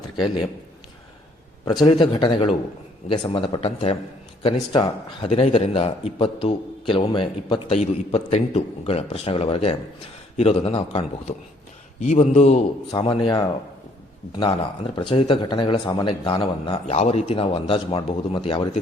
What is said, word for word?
ಪತ್ರಿಕೆಯಲ್ಲಿ ಪ್ರಚಲಿತ ಘಟನೆಗಳಿಗೆ ಸಂಬಂಧಪಟ್ಟಂತೆ ಕನಿಷ್ಠ ಹದಿನೈದರಿಂದ ಇಪ್ಪತ್ತು, ಕೆಲವೊಮ್ಮೆ ಇಪ್ಪತ್ತೈದು ಇಪ್ಪತ್ತೆಂಟುಗಳ ಪ್ರಶ್ನೆಗಳವರೆಗೆ ಇರೋದನ್ನು ನಾವು ಕಾಣಬಹುದು. ಈ ಒಂದು ಸಾಮಾನ್ಯ ಜ್ಞಾನ ಅಂದರೆ ಪ್ರಚಲಿತ ಘಟನೆಗಳ ಸಾಮಾನ್ಯ ಜ್ಞಾನವನ್ನು ಯಾವ ರೀತಿ ನಾವು ಅಂದಾಜು ಮಾಡಬಹುದು ಮತ್ತು ಯಾವ ರೀತಿ